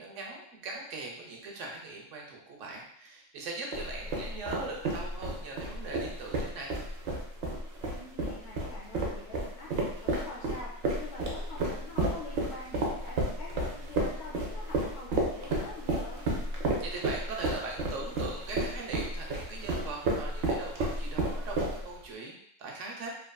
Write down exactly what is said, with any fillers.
ngắn ngắn gắn kèm với những cái trải nghiệm quen thuộc của bạn thì sẽ giúp cho bạn nhớ nhớ được lâu hơn nhờ cái vấn đề liên tưởng thế này. Vậy thì bạn có thể là bạn tưởng tượng các khái niệm thành những cái nhân vật hoặc là những cái đồ vật gì đó trong một cái câu chuyện, đại khái thế.